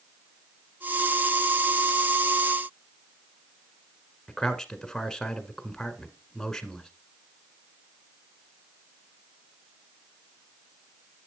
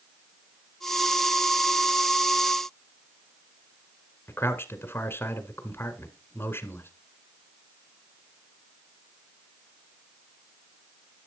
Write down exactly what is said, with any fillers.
I crouched at the far side of the compartment, motionless.